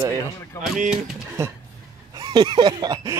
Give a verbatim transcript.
I mean... yeah.